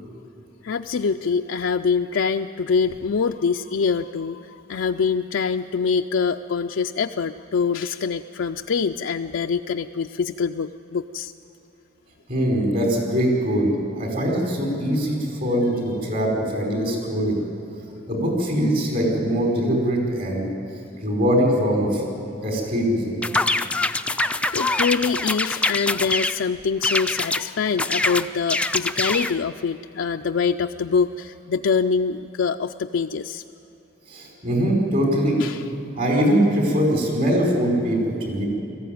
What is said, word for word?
Absolutely, I have been trying to read more this year too. I have been trying to make a conscious effort to disconnect from screens and uh, reconnect with physical book- books. Hmm, that's a great goal. I find it so easy to fall into the trap of endless scrolling. A book feels like a more deliberate and rewarding form of escapism. It really is, and there's something so satisfying about the physicality of it, uh, the weight of the book, the turning uh, of the pages. Mm-hmm, totally. I even prefer the smell of old paper to read.